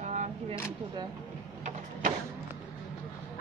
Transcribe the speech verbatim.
Uh, he went to the